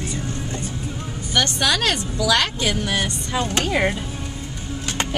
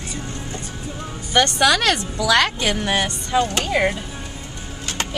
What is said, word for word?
The sun is black in this. How weird.